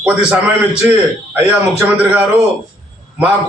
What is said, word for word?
కొద్ది సమయం ఇచ్చి అయ్యా ముఖ్యమంత్రి గారు మాకు